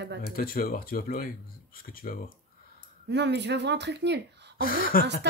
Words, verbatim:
Ouais, toi tu vas voir, tu vas pleurer, ce que tu vas voir. Non mais je vais voir un truc nul. En vrai, Insta